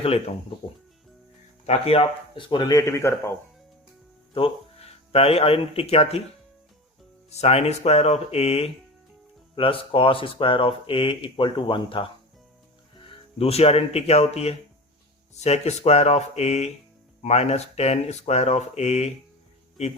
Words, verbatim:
लिख लेता हूँ, रुको, ताकि आप इसको रिलेट भी कर पाओ। तो पहली आइडेंटिटी क्या थी, sine square of A plus cos square of A equal to one था। दूसरी आइडेंटिटी क्या होती है, sec square of A minus ten square of A